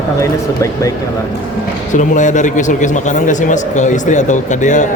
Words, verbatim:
Tangga ini sebaik-baiknya lah. Sudah mulai ada request-request makanan gak sih mas ke istri atau ke dia